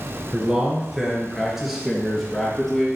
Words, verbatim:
Your long, thin, practiced fingers rapidly